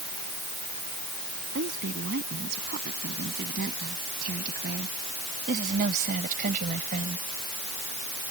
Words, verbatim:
Those big white ones are profit buildings, evidently, Terry declared. This is no savage country, my friend.